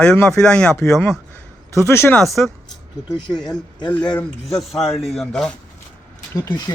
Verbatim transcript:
Ayılma falan yapıyor mu? Tutuşu nasıl? Tutuşu el, ellerim güzel sarılıyor da. Tutuşu